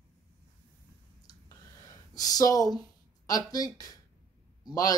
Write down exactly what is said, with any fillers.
So I think my